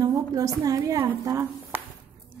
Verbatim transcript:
Nungok dos na ari ata.